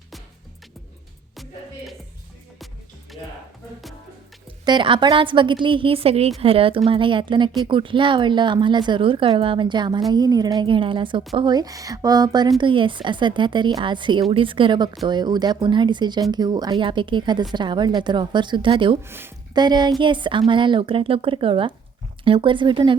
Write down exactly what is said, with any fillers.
तर आपण आज बघितली ही सगळी घरं. तुम्हाला यातलं नक्की कुठलं आवडलं आम्हाला जरूर कळवा, म्हणजे आम्हालाही निर्णय घेण्याला सोपं होईल. व परंतु येस, सध्या तरी आज एवढीच घरं बघतोय. उद्या पुन्हा डिसिजन घेऊ आणि यापैकी एखादं जर आवडलं तर ऑफरसुद्धा देऊ. तर येस, आम्हाला लवकरात लवकर कळवा. लवकरच भेटू नवीन